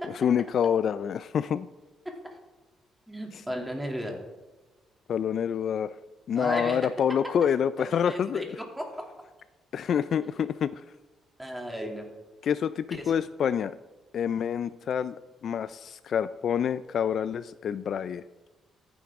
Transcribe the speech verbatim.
L'unica ora per... Pallone Rua. Pallone Rua. No, ah, era Paulo Coelho per... Ay, queso típico de España. Emmental, mascarpone, cabrales, el braille.